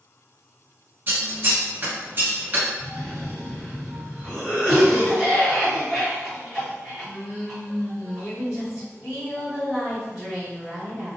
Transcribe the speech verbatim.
Mm, you can just feel the life drain right out.